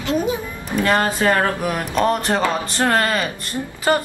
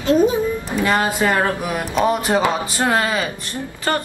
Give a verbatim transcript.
안녕. 안녕하세요 여러분. 어 제가 아침에 진짜